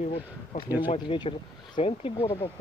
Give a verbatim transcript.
И вот поснимать вечер в центре города.